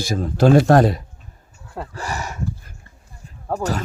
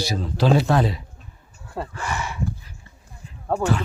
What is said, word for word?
തൊണ്ണൂറ്റിനാല്